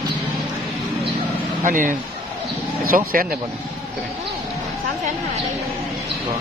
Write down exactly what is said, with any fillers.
อันนี้สองแสนได้บ่เนี่ยสามแสนหาได้